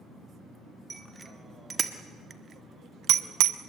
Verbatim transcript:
(no speech)